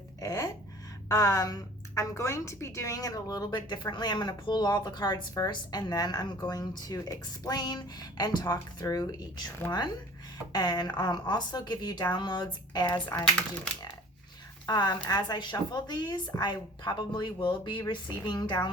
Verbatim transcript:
it. Um, I'm going to be doing it a little bit differently. I'm going to pull all the cards first, and then I'm going to explain and talk through each one, and um, also give you downloads as I'm doing it. Um, as I shuffle these, I probably will be receiving downloads